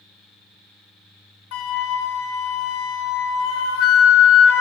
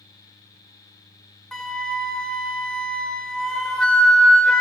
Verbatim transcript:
(no speech)